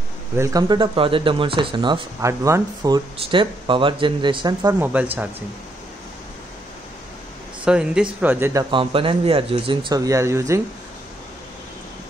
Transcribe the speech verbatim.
Welcome to the project demonstration of Advanced four-step power generation for mobile charging. So in this project the component we are using, so we are using